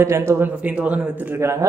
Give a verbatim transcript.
ten thousand fifteen thousand வித்துட்டு இருக்காங்க.